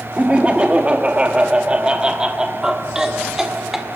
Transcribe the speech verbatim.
(no speech)